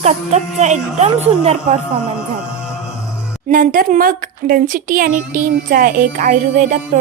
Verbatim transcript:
कथकचा एकदम सुंदर परफॉर्मन्स झाला. नंतर मग डेन्सिटी आणि टीमचा एक आयुर्वेदा